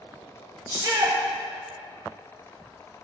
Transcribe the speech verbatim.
(no speech)